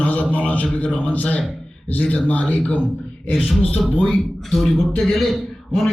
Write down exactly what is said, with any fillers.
হযরত মাওলানা শফিকুর রহমান সাহেব জিদাত আলাইকুম এই সমস্ত বই তৈরি করতে গেলে অনেক